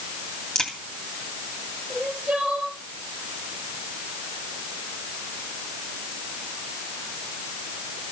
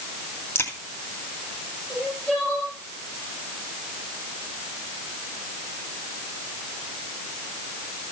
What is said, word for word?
(no speech)